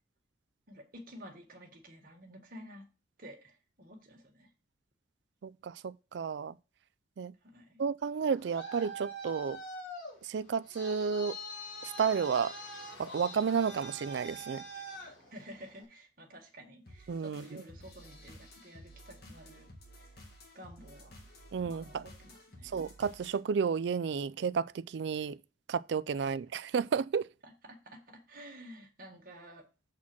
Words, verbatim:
なんか駅まで行かなきゃいけないからめんどくさいなって思っちゃうんですよね。そっか、そっか。ね、はい。そう考えると、やっぱりちょっと生活スタイルはわ若めなのかもしれないですね。まあ確かに、うちょっとん、夜外に出出歩きたくなる願望はまうん、あ、だ残ってますね。そう、かつ食料を家に計画的に買っておけないみたいな。なんか